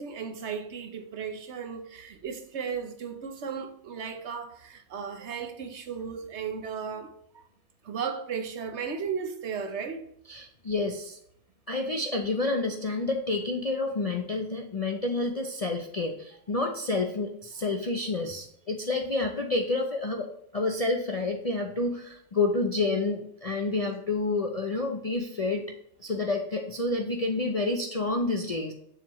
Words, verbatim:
anxiety, depression, stress due to some like uh, uh, health issues and uh, work pressure. Many things is there, right? Yes, I wish everyone understand that taking care of mental th- mental health is self care, not self selfishness. It's like we have to take care of our- ourselves, right? We have to go to gym and we have to uh, you know be fit so that I can, so that we can be very strong these days.